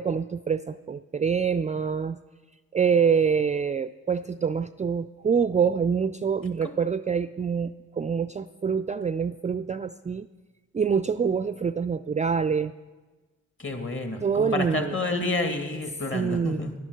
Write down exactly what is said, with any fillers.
comes tus fresas con cremas, eh, pues te tomas tus jugos, hay mucho, recuerdo que hay como, como muchas frutas, venden frutas así, y muchos jugos de frutas naturales, Qué bueno. todo Como para estar el, todo el día ahí explorando. sí.